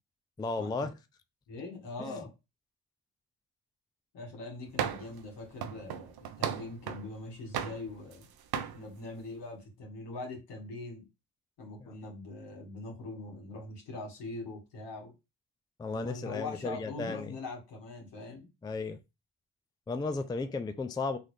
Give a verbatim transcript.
لا والله. ايه اه. اخر الايام دي كانت جامده، فاكر التمرين كان بيبقى ماشي ازاي، وكنا بنعمل ايه بقى في التمرين وبعد التمرين لما كنا ب... بنخرج ونروح نشتري عصير وبتاع، والله وما نفسي الأيام دي نروحش على ترجع طول نروح تاني. نلعب كمان، فاهم. أيوة. بغض النظر التمرين كان بيكون صعب،